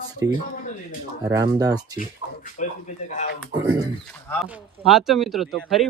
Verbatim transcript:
श्री રામદાસજી. હા તો મિત્રો, તો ફરી